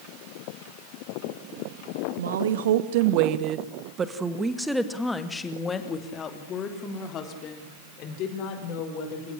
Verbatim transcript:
Molly hoped and waited, but for weeks at a time she went without word from her husband and did not know whether he